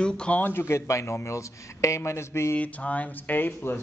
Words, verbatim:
to conjugate binomials, a minus b times a plus